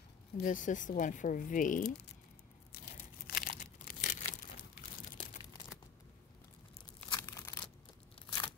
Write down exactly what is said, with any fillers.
This is the one for V.